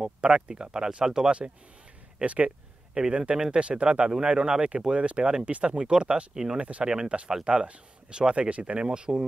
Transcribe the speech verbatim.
práctica para el salto base es que evidentemente se trata de una aeronave que puede despegar en pistas muy cortas y no necesariamente asfaltadas. Eso hace que si tenemos un